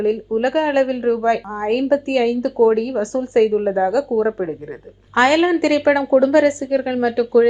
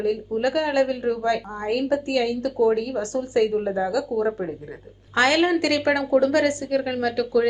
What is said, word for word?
உலக அளவில் ரூபாய் ஐம்பத்தி ஐந்து கோடி வசூல் செய்துள்ளதாக கூறப்படுகிறது. அயலான் திரைப்படம் குடும்ப ரசிகர்கள் மற்றும்